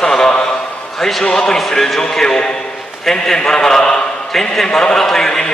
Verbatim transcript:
様が会場を後にする情景を点々バラバラ点々バラバラという意味